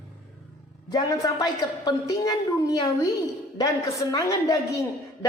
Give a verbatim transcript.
Jangan sampai kepentingan duniawi dan kesenangan daging